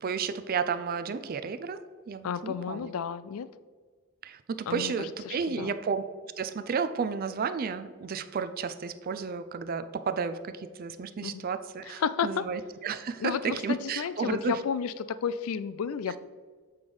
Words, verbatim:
По счету там Джим Керри играл? Я А, вот не по-моему, помню. да. Нет? Ну, А "Тупой и мне еще кажется, что тупее", я да. помню, что я смотрела, помню название, до сих пор часто использую, когда попадаю в какие-то смешные Мгм. ситуации, называю себя Ну вот вот, таким кстати, знаете, вот я образом. помню, что такой фильм был. Я